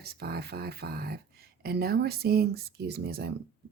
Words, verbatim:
is five five five. And now we're seeing, excuse me as I'm